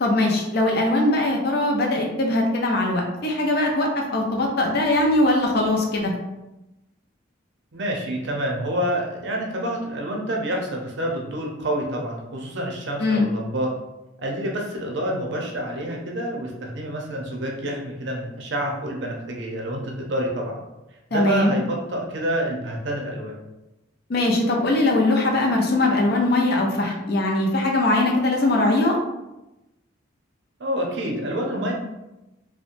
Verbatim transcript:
طب ماشي، لو الألوان بقى يا ترى بدأت تبهت كده مع الوقت، في حاجة بقى توقّف أو تبطّئ ده يعني والّا خلاص كده؟ ماشي تمام، هو يعني تباعد الألوان ده بيحصل بسبب الضوء القوي طبعًا، خصوصًا الشمس أو إمم. اللمبات. قللي بس الإضاءة المباشرة عليها كده، واستخدمي مثلًا زجاج يحمي كده من الأشعة فوق البنفسجية لو أنتِ تقدري طبعًا، ده بقى تمام. هيبطأ كده البهتان الألوان. ماشي، طب قُل لي لو اللوحة بقى مرسومة بألوان مَيّة أو فحم، يعني في حاجة معيّنة كده لازم أراعيها؟ آه أكيد، ألوان المَيَّة